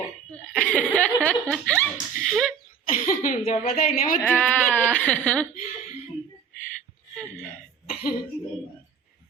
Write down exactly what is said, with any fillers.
જો બધાને એવું